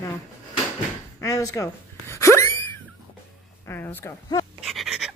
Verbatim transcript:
No. Alright, let's go. Alright, let's go.